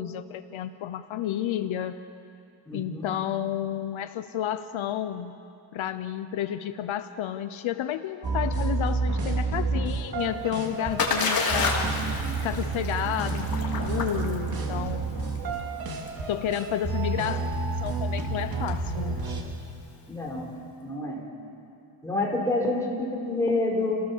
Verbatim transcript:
eu pretendo formar família. Uhum. Então, essa oscilação, para mim, prejudica bastante. Eu também tenho vontade de realizar o sonho de ter minha casinha, ter um lugarzinho para ficar sossegada, em futuro. Então, tô querendo fazer essa migração também, que não é fácil, né? Não, não é. Não é porque a gente fica com medo,